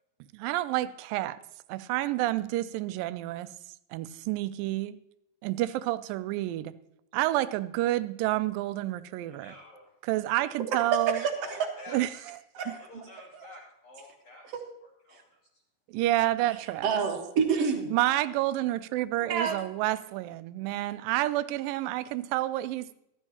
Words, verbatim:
I don't like cats. I find them disingenuous and sneaky and difficult to read. I like a good, dumb golden retriever because I can tell. Yeah, that tracks. Oh. My golden retriever is a Wesleyan. Man, I look at him, I can tell what he's